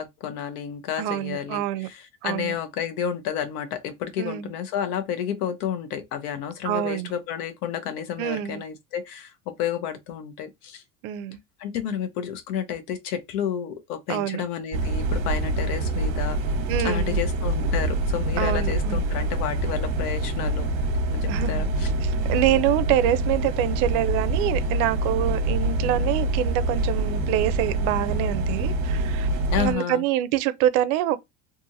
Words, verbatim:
కొనాలి, ఇంకా అవును. చెయ్యాలి అవును. అనే అవును. ఒక ఇది ఉంటదనమాట. ఎప్పటికి హ్మ్. కొంటున్నా. సో, అలా పెరిగిపోతూ ఉంటాయి. అవి అనవసరంగా అవును. వేస్ట్‌గా పడేయకుండా కనీసం హ్మ్. ఎవరికైనా ఇస్తే ఉపయోగపడుతూ ఉంటాయి. హ్మ్. అంటే మనం ఇప్పుడు చూసుకున్నట్టయితే చెట్లు ఆహ్, అవును. పెంచడం అనేది ఇప్పుడు పైన టెర్రస్ మీద అలాంటివి హ్మ్. చేస్తూ ఉంటారు. సో, మీరెలా అవును. చేస్తూ హ్మ్. ఉంటారు? అంటే వాటి వల్ల ప్రయోజనాలు ఏమైనా చెప్తారా? నేను టెర్రస్ మీద పెంచలేదు గానీ, నాకు ఇంట్లోనే కింద కొంచెం ప్లేసే బాగానే ఉంది. ఆహా! అందుకని ఇంటి చుట్టూతానే